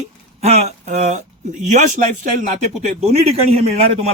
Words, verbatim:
यश lifestyle Natepute दोन्ही ठिकाणी हे मिळणार आहे तुम्हाला.